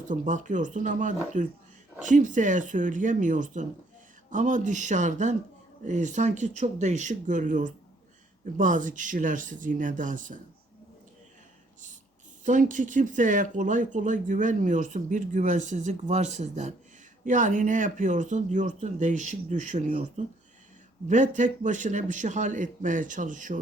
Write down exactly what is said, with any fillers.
bakıyorsun ama kimseye söyleyemiyorsun. Ama dışarıdan e, sanki çok değişik görüyor bazı kişiler sizi nedense. Sanki kimseye kolay kolay güvenmiyorsun. Bir güvensizlik var sizden. Yani ne yapıyorsun diyorsun, değişik düşünüyorsun. Ve tek başına bir şey hal etmeye çalışıyorsun.